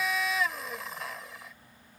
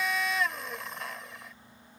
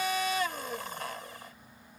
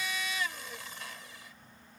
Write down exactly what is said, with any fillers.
(no speech)